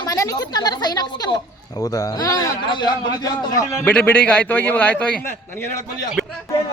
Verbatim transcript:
ಹೌದಾ ಬಿಡಿ ಬಿಡಿ ಈಗ ಆಯ್ತು ಹೋಗಿ ಇವಾಗ ಆಯ್ತು ಹೋಗಿ